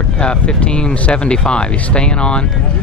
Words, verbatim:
Uh, fifteen seventy-five. He's staying on.